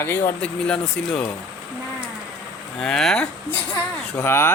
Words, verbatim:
আগেই অর্ধেক মিলানো ছিল না। হ্যাঁ সোহাগ।